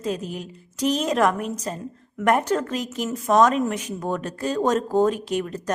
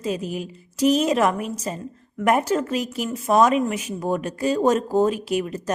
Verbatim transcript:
தேதியில் டி ஏ Robinson battle கிரீக்கின் foreign mission போர்டுக்கு ஒரு கோரிக்கை விடுத்தார்.